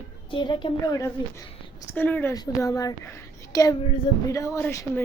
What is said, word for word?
যেটা ক্যামেরা ওটা স্ক্যান ওটা শুধু আমার ক্যামেরা ভিডিও করার সময়